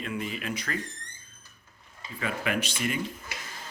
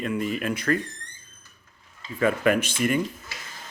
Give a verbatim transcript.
In the entry, you've got bench seating.